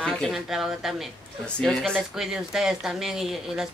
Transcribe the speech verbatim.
Hacen el trabajo también. Así Dios es. Que les cuide a ustedes también y, y les